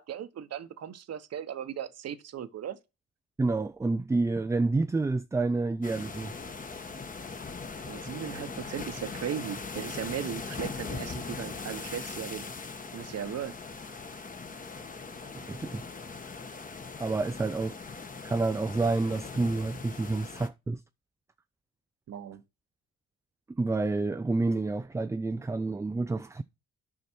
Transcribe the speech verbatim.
Geld und dann bekommst du das Geld aber wieder safe zurück, oder? Genau, und die Rendite ist deine jährliche. siebeneinhalb Prozent ist ja crazy. Das ist ja mehr, du schlägst ja den S und P, also schlägst ja den, das ist ja World. Aber ist halt auch, kann halt auch sein, dass du halt richtig im Sack bist. Wow. Weil Rumänien ja auch pleite gehen kann und Wirtschaftskrieg